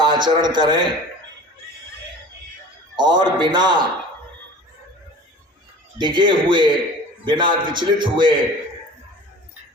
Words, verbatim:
आचरण करें और बिना डिगे हुए, बिना विचलित हुए